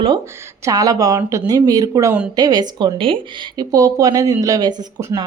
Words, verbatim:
లో చాలా బాగుంటుంది. మీరు కూడా ఉంటే వేసుకోండి. ఈ పోపు అనేది ఇందులో వేసేసుకుంటున్నాను.